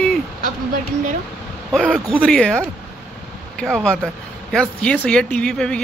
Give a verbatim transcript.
आप बटन दे रहे हो। ओए ओए कूद रही है यार, क्या बात है यार। ये सही है टीवी पे भी